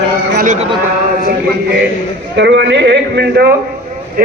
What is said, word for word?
सर्वांनी एक मिनिट